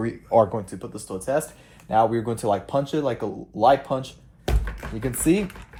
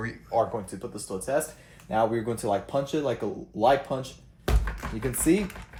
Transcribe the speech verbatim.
We are going to put this to a test. Now we're going to like punch it like a light punch. You can see